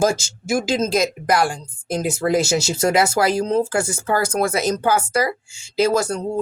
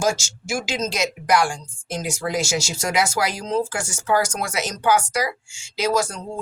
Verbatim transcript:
but you didn't get balance in this relationship. So that's why you moved, because this person was an imposter. They wasn't who